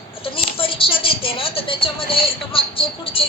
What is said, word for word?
आता मी परीक्षा देते ना, तर त्याच्यामध्ये मागचे पुढचे